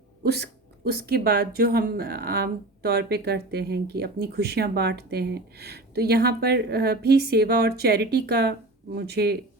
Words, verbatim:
उस उसके बाद जो हम आम तौर पे करते हैं कि अपनी खुशियाँ बांटते हैं, तो यहाँ पर भी सेवा और चैरिटी का मुझे